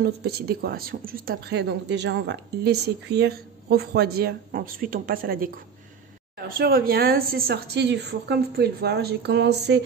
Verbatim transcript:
Un autre petite décoration juste après. Donc déjà, on va laisser cuire, refroidir. Ensuite, on passe à la déco. Alors, je reviens, c'est sorti du four. Comme vous pouvez le voir, j'ai commencé